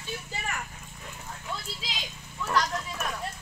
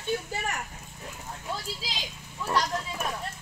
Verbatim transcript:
Tip deh lah. Oh, tip. Oh, tak ada deh lah.